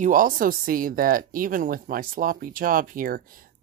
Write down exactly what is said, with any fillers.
You also see that even with my sloppy job here,